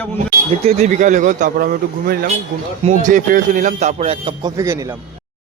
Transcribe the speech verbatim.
দেখতে দেখতে বিকাল হয়ে গেল, তারপর আমি একটু ঘুমিয়ে নিলাম, মুখ ধুয়ে ফ্রেশ হয়ে নিলাম, তারপরে এক কাপ কফি খেয়ে নিলাম।